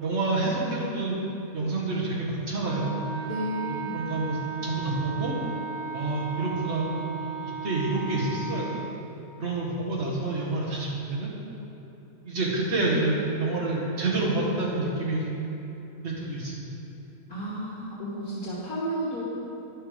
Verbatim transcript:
영화 해석해주는 영상들이 되게 많잖아요. 네. 그런 거 한번 전부 다 보고 아 이렇구나, 이때 이런 게 있었어요. 그런 걸 보고 나서 영화를 다시 보면은 이제 그때 영화를 제대로 봤다는 느낌이 들 때도 있어요. 아, 오, 진짜 화면도